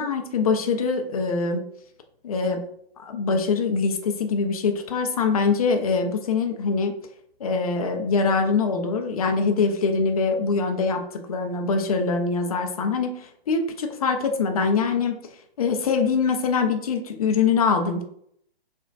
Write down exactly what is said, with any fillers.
ait bir başarı, eee, eee, başarı listesi gibi bir şey tutarsan bence, eee, bu senin, hani, eee, yararına olur. Yani hedeflerini ve bu yönde yaptıklarını, başarılarını yazarsan, hani, büyük küçük fark etmeden, yani, eee, sevdiğin mesela bir cilt ürününü aldın.